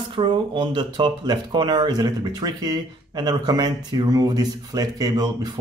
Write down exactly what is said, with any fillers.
screw on the top left corner is a little bit tricky, and I recommend to remove this flat cable before